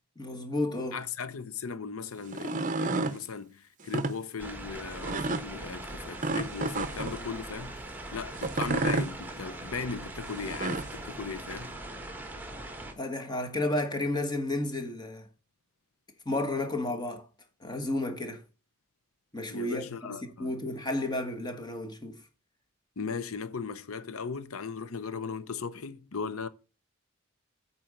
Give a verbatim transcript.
مظبوط اه. عكس اكله السينابون مثلا، ال- مثلا كريب وافل، آه، في في كريب وافل الكلام ده كله، فاهم؟ لا الطعم باين، انت باين انت بتاكل ايه، عارف انت بتاكل ايه، فاهم؟ لا ده احنا على كده بقى يا كريم لازم ننزل آه، في مرة ناكل مع بعض عزومة كده، يا مشويات باشا بقى، سي فود، ونحلي بقى بلبن ونشوف. ماشي، ناكل مشويات الاول، تعال نروح نجرب انا وانت صبحي اللي هو اللي انا